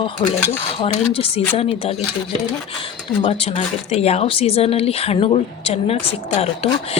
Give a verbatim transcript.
ಒಳ್ಳೆಯದು. Orange season ಇದ್ದಾಗೆ ತಿಂದರೆ ತುಂಬ ಚೆನ್ನಾಗಿರುತ್ತೆ. ಯಾವ ಸೀಸನಲ್ಲಿ ಹಣ್ಣುಗಳು ಚೆನ್ನಾಗಿ ಸಿಗ್ತಾ ಇರುತ್ತೋ